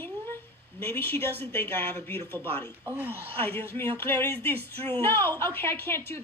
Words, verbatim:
Maybe she doesn't think I have a beautiful body. Oh, ay Dios mío, Claire, is this true? No, okay, I can't do